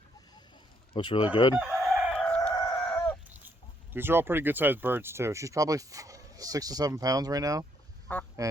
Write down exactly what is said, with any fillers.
Looks really good. These are all pretty good sized birds too. She's probably six to seven pounds right now. And